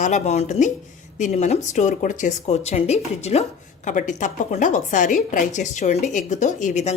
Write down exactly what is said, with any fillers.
చాలా బాగుంటుంది. దీన్ని మనం స్టోర్ కూడా చేసుకోవచ్చండి ఫ్రిడ్జ్లో. కాబట్టి తప్పకుండా ఒకసారి ట్రై చేసి చూడండి. ఎగ్గుతో ఈ విధంగా